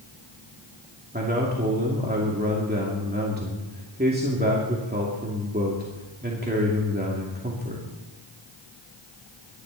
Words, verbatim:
I now told him I would run down the mountain, hasten back with help from the boat, and carry him down in comfort.